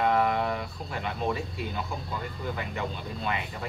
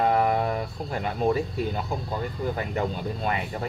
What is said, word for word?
À, không phải loại một ấy thì nó không có cái phôi vành đồng ở bên ngoài các bác